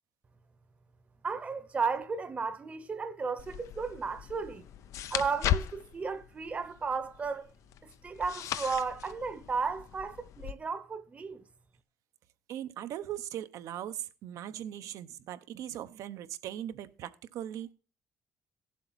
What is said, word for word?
And in childhood, imagination and curiosity flowed naturally, allowing us to see a tree as a castle, a stick as a sword, and the entire sky as a playground for dreams. And adulthood still allows imaginations, but it is often restrained by practically.